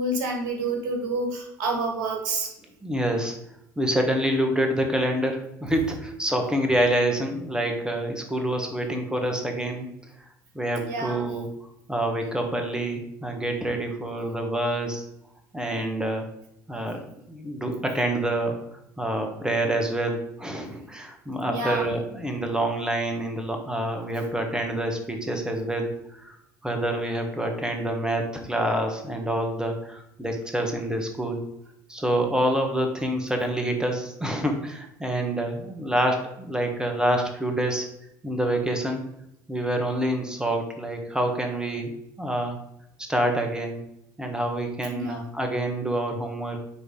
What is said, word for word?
schools and we do to do our works. Yes, we suddenly looked at the calendar with shocking realization like uh, school was waiting for us again. We have Yeah. to uh, wake up early, uh, get ready for the bus, and uh, uh, do attend the uh, prayer as well. After Yeah. uh, in the long line, in the lo- uh, we have to attend the speeches as well. Further, we have to attend the math class and all the lectures in the school. So all of the things suddenly hit us, and uh, last like uh, last few days in the vacation, we were only in shock. Like how can we uh, start again, and how we can uh, Yeah. again do our homework.